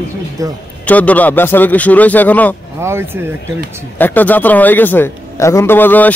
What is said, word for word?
চোদ্দটা। বেচা বিক্রি শুরু হয়েছে এখনো? একটা যাত্রা হয়ে গেছে, এখন তো বাজে